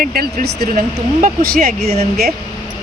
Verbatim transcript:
ತಿಳಿಸ್ತಿರು. ನಂಗೆ ತುಂಬ ಖುಷಿಯಾಗಿದೆ. ನನಗೆ